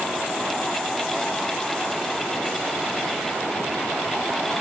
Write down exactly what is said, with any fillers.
(no speech)